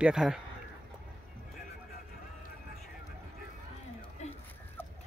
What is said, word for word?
पिया खाया।